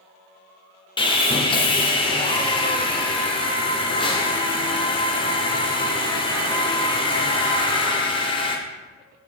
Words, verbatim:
(no speech)